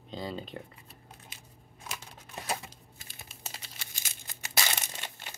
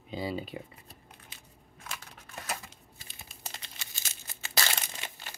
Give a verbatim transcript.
Yan, nag-york.